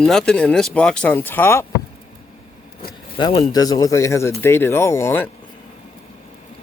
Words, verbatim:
Nothing in this box on top. That one doesn't look like it has a date at all on it.